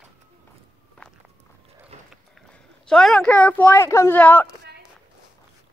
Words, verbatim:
So I don't care if Wyatt comes out.